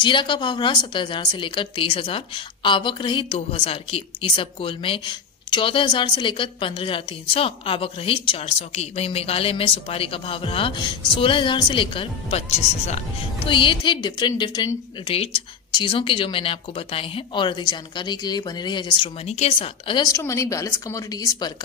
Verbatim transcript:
जीरा का भाव रहा सत्रह हजार से लेकर तेईस हजार, आवक रही दो हजार की। ईसबगोल में चौदह हजार से लेकर पंद्रह हजार तीन सौ, आवक रही चार सौ की। वहीं मेघालय में सुपारी का भाव रहा सोलह हजार से लेकर पच्चीस हजार। तो ये थे डिफरेंट डिफरेंट रेट्स चीजों के जो मैंने आपको बताए हैं। और अधिक जानकारी के लिए बने रहिए एस्ट्रो मनी के साथ। एस्ट्रो मनी बयालीस कमोडिटीज पर